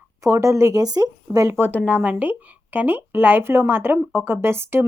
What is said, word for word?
ఫోటోలు దిగేసి వెళ్ళిపోతున్నామండి. కానీ లైఫ్లో మాత్రం ఒక బెస్ట్